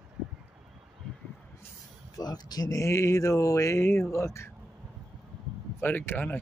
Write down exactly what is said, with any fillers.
Fucking eight oh eight, look. If I'd have gone, I